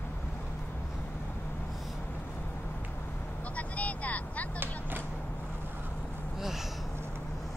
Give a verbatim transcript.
おかずレーザーサントリオツ。